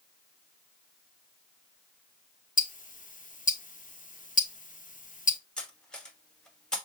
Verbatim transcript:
(no speech)